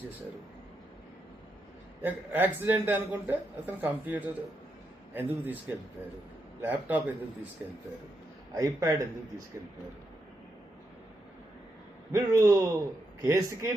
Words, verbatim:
చేశారు. యాక్సిడెంట్ అనుకుంటే అతను కంప్యూటర్ ఎందుకు తీసుకెళ్ళిపోయారు, ల్యాప్టాప్ ఎందుకు తీసుకెళ్ళిపోయారు, ఐప్యాడ్ ఎందుకు తీసుకెళ్ళిపోయారు? మీరు కేసుకి